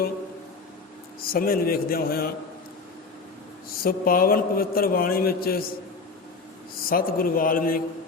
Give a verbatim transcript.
ਸਮੇਂ ਨੂੰ ਵੇਖਦਿਆਂ ਹੋਇਆਂ ਸੋ ਪਾਵਨ ਪਵਿੱਤਰ ਬਾਣੀ ਵਿੱਚ ਸਤਿਗੁਰੂ ਵਾਲਮੀਕ